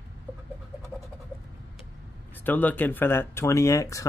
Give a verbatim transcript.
Still looking for that twenty X.